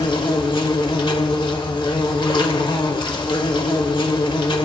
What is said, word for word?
(no speech)